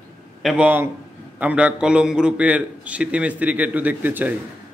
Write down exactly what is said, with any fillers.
এবং আমরা কলম গ্রুপের স্মৃতি মিস্ত্রিকে একটু দেখতে চাই।